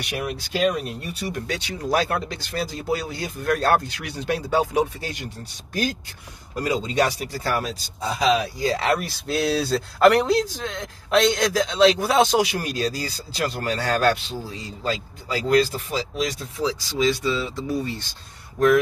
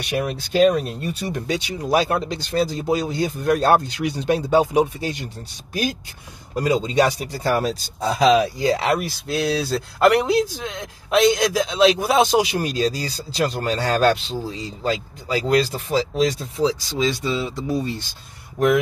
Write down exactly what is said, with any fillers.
Sharing is caring, and YouTube and BitChute and like aren't the biggest fans of your boy over here for very obvious reasons. Bang the bell for notifications and speak. Let me know what you guys think in the comments. Uh, yeah, Ari Spears. I mean, we like like without social media, these gentlemen have absolutely like like where's the flick? Where's the flicks? Where's the the movies? Where